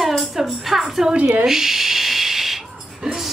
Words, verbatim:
Some packed audience. Shh.